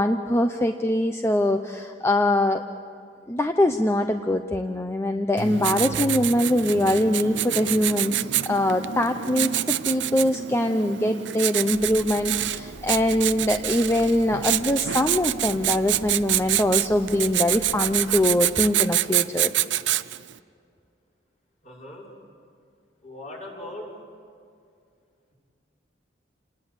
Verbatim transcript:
done perfectly. So uh, that is not a good thing. No? I mean, the embarrassment moments is really need for the humans. Uh, that means the peoples can get their improvement, and even uh, the some of the embarrassment moment also being very funny to think in the future. Uh huh. What about